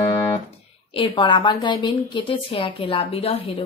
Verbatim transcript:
এরপর আবার গাইবেন কেটেছে একেলা বিরহের